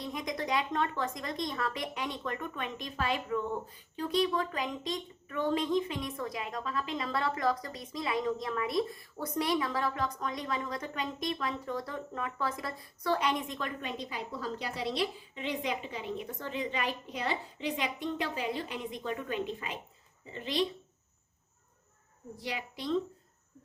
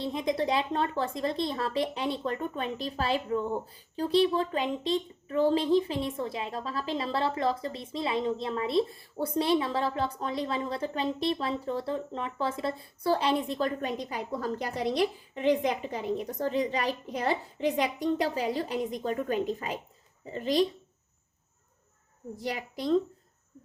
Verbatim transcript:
है तो that not possible कि यहाँ पे n equal to twenty five रो हो, क्योंकि वो ट्वेंटी रो में ही फिनिश हो जाएगा। वहाँ पे नंबर ऑफ ब्लॉक्स जो बीसवीं लाइन होगी हमारी उसमें number of blocks only one होगा, तो ट्वेंटी वन रो तो not possible. So n is equal to twenty five को हम क्या करेंगे, रिजेक्ट करेंगे। तो सो right hair rejecting the value n is equal to twenty five, rejecting